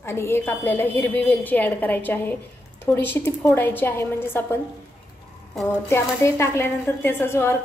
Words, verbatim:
आणि एक आपल्याला हिरवी वेलची ऍड करायची आहे, थोडीशी ती फोडायची आहे, म्हणजेच आपण त्यामध्ये टाकल्यानंतर त्याचा जो अर्क